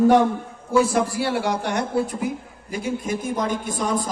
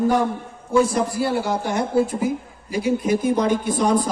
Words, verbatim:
कोई सब्जियां लगाता है कुछ भी, लेकिन खेती बाड़ी किसान